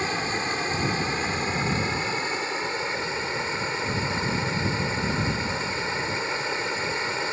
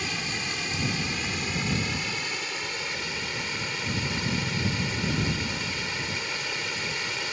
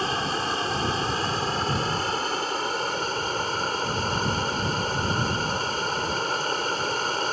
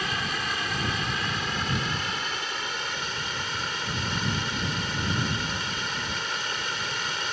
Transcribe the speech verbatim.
(no speech)